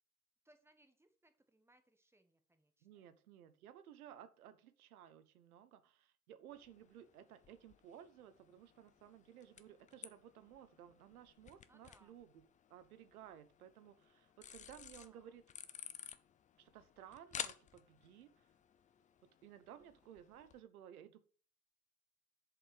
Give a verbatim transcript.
То есть она не единственная, кто принимает решение конечное? Нет, нет, я вот уже от отличаю очень много. Я очень люблю это этим пользоваться, потому что на самом деле, я же говорю, это же работа мозга. А наш мозг нас Ага. любит, оберегает. Поэтому вот когда мне он Да. говорит что-то странное, типа: "Беги". Вот иногда у меня такое, знаешь, даже было, я иду